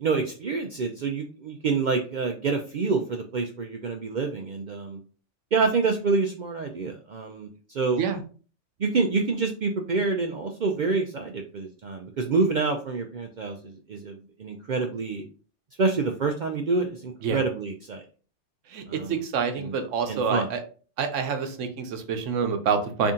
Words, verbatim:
you know, experience it so you you can, like, uh, get a feel for the place where you're gonna be living, and, um, yeah, I think that's really a smart idea, um, so Yeah. you can you can just be prepared and also very excited for this time because moving out from your parents' house is is a an incredibly especially the first time you do it, it's Yeah. incredibly exciting, It's um, exciting, and but and also I fun. I I I have a sneaking suspicion I'm about to find